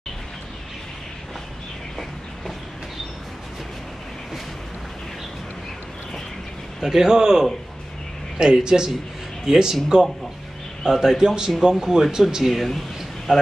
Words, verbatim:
大家好，诶、欸，这是伫咧成功吼，啊，台中成功区的进前。